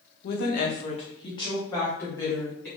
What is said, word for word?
With an effort, he choked back the bitter